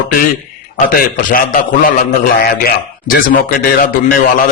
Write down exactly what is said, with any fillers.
ਅਤੇ ਪ੍ਰਸ਼ਾਦ ਦਾ ਖੁੱਲਾ ਲੰਗਰ ਲਾਇਆ ਗਿਆ, ਜਿਸ ਮੌਕੇ ਡੇਰਾ ਦੁੰਨੇਵਾਲਾ